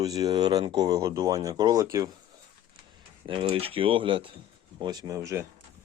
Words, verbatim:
Друзі, ранкове годування кроликів, невеличкий огляд. Ось ми вже